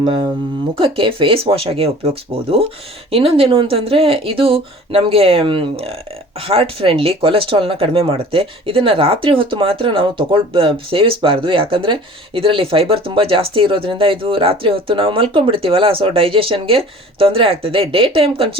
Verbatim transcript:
ಮುಖಕ್ಕೆ face wash ಆಗಿ ಉಪಯೋಗಿಸ್ಬೋದು. ಇನ್ನೊಂದೇನು ಅಂತಂದರೆ ಇದು ನಮಗೆ ಹಾರ್ಟ್ ಫ್ರೆಂಡ್ಲಿ, ಕೊಲೆಸ್ಟ್ರಾಲ್ನ ಕಡಿಮೆ ಮಾಡುತ್ತೆ. ಇದನ್ನು ರಾತ್ರಿ ಹೊತ್ತು ಮಾತ್ರ ನಾವು ತೊಗೊಳ್ ಸೇವಿಸಬಾರ್ದು, ಯಾಕಂದರೆ ಇದರಲ್ಲಿ ಫೈಬರ್ ತುಂಬ ಜಾಸ್ತಿ ಇರೋದ್ರಿಂದ ಇದು ರಾತ್ರಿ ಹೊತ್ತು ನಾವು ಮಲ್ಕೊಂಡ್ಬಿಡ್ತೀವಲ್ಲ, ಸೊ ಡೈಜೆಷನ್ಗೆ ತೊಂದರೆ ಆಗ್ತದೆ. Day time consume